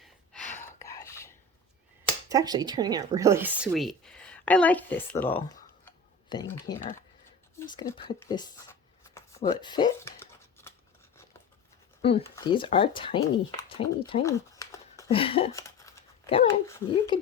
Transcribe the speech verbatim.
Oh, gosh. It's actually turning out really sweet. I like this little thing here. I'm just going to put this. Will it fit? Mm, these are tiny, tiny, tiny. Come on, you can